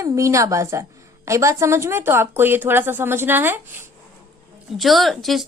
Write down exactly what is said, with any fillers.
मीना बाजार। आई बात समझ में? तो आपको ये थोड़ा सा समझना है। जो जिस